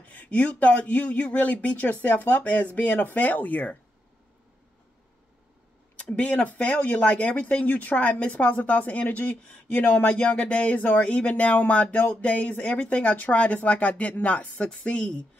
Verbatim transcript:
You thought you, you really beat yourself up as being a failure. Being a failure, like everything you tried, Miss Positive Thoughts and Energy, you know, in my younger days or even now in my adult days, everything I tried is like I did not succeed.